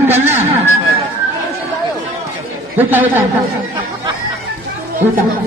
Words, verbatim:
Wait lang, wait lang. Wait lang.